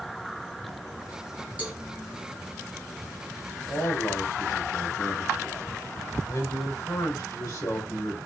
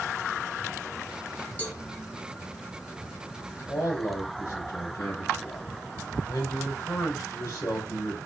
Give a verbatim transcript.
All life is a dynamic one, and to encourage yourself in your